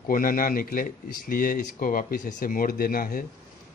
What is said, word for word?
कोना ना निकले, इसलिए इसको वापस ऐसे मोड़ देना है।